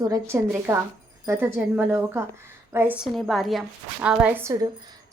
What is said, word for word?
సూరజ్ చంద్రిక గత జన్మలో ఒక వైశ్యుని భార్య. ఆ వైశ్యుడు